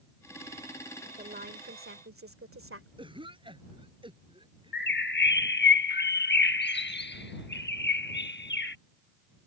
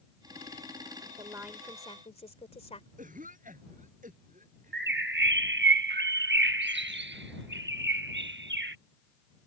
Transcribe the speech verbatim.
The line from San Francisco to Sacramento.